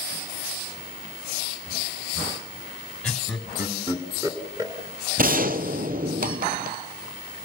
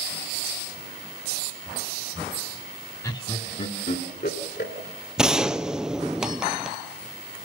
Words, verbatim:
(no speech)